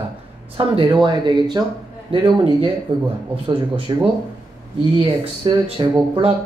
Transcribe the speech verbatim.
삼 내려와야 되겠죠? 네. 내려오면 이게 어이구야 없어질 것이고 이 엑스 제곱 플러스